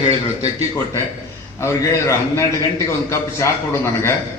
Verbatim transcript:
ಹೇಳಿದ್ರು, ತೆಕ್ಕಿ ಕೊಟ್ಟೆ. ಅವ್ರಿಗೆ ಹೇಳಿದ್ರು, ಹನ್ನೆರಡು ಗಂಟೆಗೆ ಒಂದು ಕಪ್ ಚಹಾ ಕೊಡು ನನಗೆ.